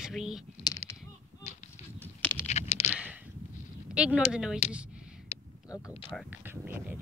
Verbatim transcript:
three. Ignore the noises. Local park community.